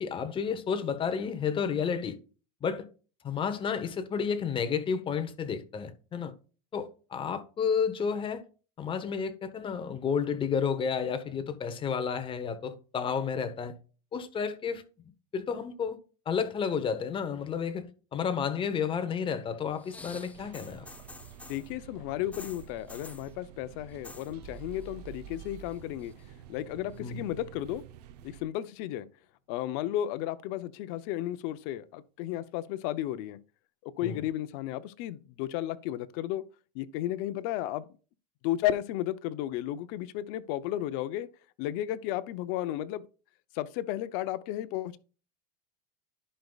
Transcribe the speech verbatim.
कि आप जो ये सोच बता रही है, है तो रियलिटी, बट समाज ना इसे थोड़ी एक नेगेटिव पॉइंट से देखता है, है ना? तो आप जो है समाज में एक कहते हैं ना गोल्ड डिगर हो गया या फिर ये तो पैसे वाला है या तो ताव में रहता है, उस टाइप के फिर तो हम तो अलग-थलग हो जाते हैं ना, मतलब एक हमारा मानवीय व्यवहार नहीं रहता, तो आप इस बारे में क्या कहना है आपका? देखिए, सब हमारे ऊपर ही होता है। अगर हमारे पास पैसा है और हम चाहेंगे तो हम तरीके से ही काम करेंगे। लाइक अगर आप किसी की हुँ, मदद कर दो, एक सिंपल सी चीज़ है। अ, मान लो अगर आपके पास अच्छी खासी अर्निंग सोर्स है, अ, कहीं आस-पास में शादी हो रही है और कोई हुँ, गरीब इंसान है, आप उसकी दो चार लाख की मदद कर दो। ये कहीं न कहीं पता है आप दो चार ऐसी मदद कर दोगे, लोगों के बीच में इतने पॉपुलर हो जाओगे, लगेगा कि आप ही भगवान हो। मतलब सबसे पहले कार्ड आपके यहाँ ही पहुँच